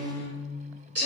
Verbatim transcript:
(no speech)